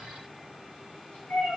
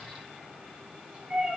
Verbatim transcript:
(no speech)